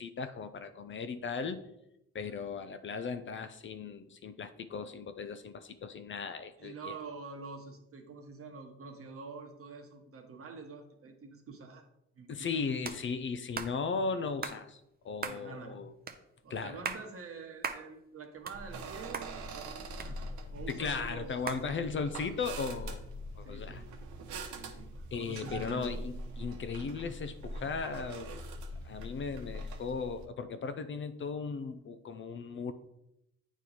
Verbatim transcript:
citas como para comer y tal, pero a la playa entras sin, sin plástico, sin botellas, sin vasitos, sin nada. Y Este, y- luego los, este, ¿cómo se dicen? Los bronceadores, todo eso, naturales, ¿verdad? Que también tienes que usar, me imagino. sí, sí, y si no, no usas. Nada. O, O te claro, aguantas eh, el- la quemada de la piel o Te- usas claro, te los... aguantas el solcito o, o Sí, ya. sí. Eh, pero no, Entonces, in- increíble esa espujada. A mí me, me dejó, porque aparte tiene todo un, como un mood